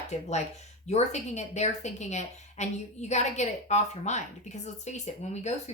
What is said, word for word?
Like you're thinking it, they're thinking it, and you, you got to get it off your mind, because let's face it, when we go through